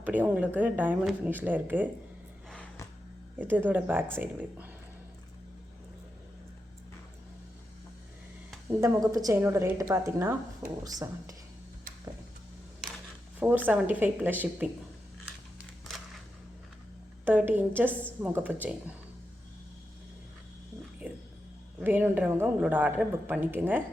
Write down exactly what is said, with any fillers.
அப்படியே உங்களுக்கு டைமண்ட் ஃபினிஷில் இருக்குது. இது இதோட பேக் சைடு வியூ. இந்த முகப்பு செயினோட ரேட்டு பார்த்திங்கன்னா four seventy four seventy five plus shipping. Thirty inches முகப்பு செயின் வேணுன்றவங்க உங்களோட ஆர்டரை புக் பண்ணிக்கோங்க.